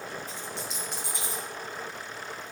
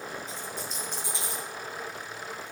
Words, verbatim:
(no speech)